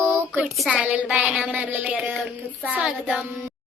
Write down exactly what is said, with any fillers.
കുട്ടി channel by, സ്വാഗതം.